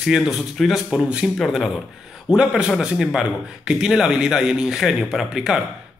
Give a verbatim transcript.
siendo sustituidas por un simple ordenador. Una persona, sin embargo, que tiene la habilidad y el ingenio para aplicar